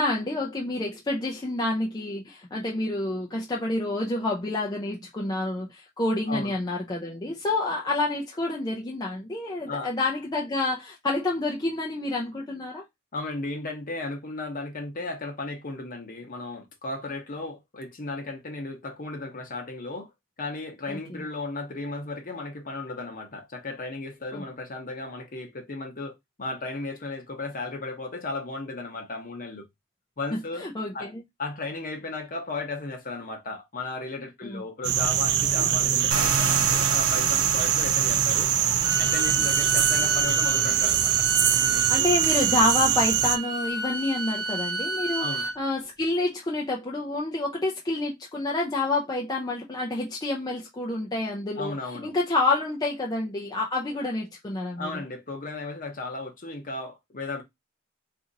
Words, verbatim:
ఆ! అండి. ఓకే. మీరు ఎక్స్‌పెక్ట్ చేసిన దానికి అంటే మీరు కష్టపడి రోజు హాబీలాగా నేర్చుకున్నారు. కోడింగ్ అని అవును. అన్నారు కదండీ! సో, అలా నేర్చుకోవడం జరిగిందా అండి? ద ఆ! దానికి తగ్గ ఫలితం దొరికిందని మీరు అనుకుంటున్నారా? అవునండి. ఏంటంటే అనుకున్న దానికంటే అక్కడ పనెక్కువుంటుందండి. మనం కార్పొరేట్‌లో ఇచ్చిన దానికంటే నేను తక్కువ ఉండిద్దనుకున్నా స్టార్టింగ్‌లో. కానీ ట్రైనింగ్ ఓకే. పీరియడ్‌లో ఉన్న మూడు మంత్స్ వరకే మనకి పనుండదనమాట. చక్కగా ట్రైనింగ్ ఇస్తారు. ఓహ్! మనం ప్రశాంతంగా మనకి ప్రతి మంతు మా ట్రైనింగ్ నేర్చుకున్నా నేర్చుకోకపోయినా సాలరీ పడిపోతే చాలా బావుండేదనమాట ఆ మూడు నెలలు. Once okay. ఆహ్, ఆ ట్రైనింగ్ అయిపోయినాక ప్రాజెక్ట్ అసైన్ చేస్తారనమాట. మన రిలేటెడ్ ఫీల్డ్‌లో. హ్మ్. ఇప్పుడు జావా అంటే జావా, లేదంటే పైథాన్ అంటే ఆ పైథాన్ ప్రాజెక్ట్ అసైన్ చేస్తారు. అసైన్ చేసిన దగ్గర నుంచి ఎప్పుడైనా పని ఇవ్వడం మొదలుపెడతారనమాట. అంటే మీరు జావా, పైథాన్ ఇవన్నీ అన్నారు కదండీ! మీరు అవును. ఆహ్, స్కిల్ నేర్చుకునేటప్పుడు ఓన్లీ ఒకటే స్కిల్ నేర్చుకున్నారా? జావా, పైథాన్ మల్టిపుల్ అంటే హెచ్‌టీఎంఎల్స్ కూడా ఉంటాయి అందులో. అవునవును. ఇంకా చాలా ఉంటాయి కదండీ! అ అవి గూడా నేర్చుకున్నారా మీరు? అవునండి. ప్రోగ్రామ్ లాంగ్వేజ్ నాకు చాలా వచ్చు. ఇంకా వెదర్